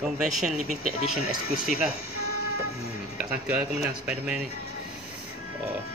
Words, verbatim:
Convention limited edition eksklusif lah. Hmm, tak sangka aku menang Spiderman ni. Oh,